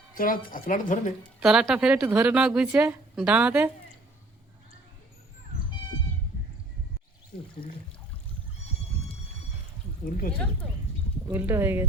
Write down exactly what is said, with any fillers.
তলাটা ফের একটু ধরে নাও গুছিয়ে ডানাতে। উল্টো হয়ে গেছে।